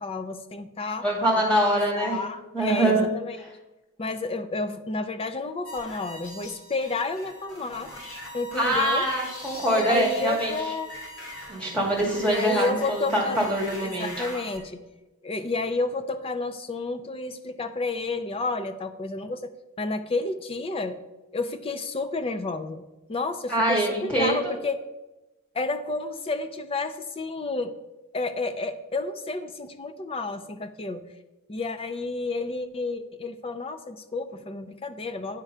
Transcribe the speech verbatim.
falar, você tentar... Vai falar na hora, né? É, exatamente. Mas eu, eu, na verdade, eu não vou falar na hora. Eu vou esperar eu me acalmar, entendeu? Ah, concordo, é, realmente. A gente toma decisões erradas quando tá no calor do momento. Exatamente. E aí eu vou tocar no assunto e explicar pra ele, olha, tal coisa, eu não gostei. Mas naquele dia, eu fiquei super nervosa. Nossa, eu fiquei ah, super brava, porque era como se ele tivesse, assim... É, é, é, eu não sei, eu me senti muito mal, assim, com aquilo. E aí ele, ele falou, nossa, desculpa, foi uma brincadeira, blá, blá.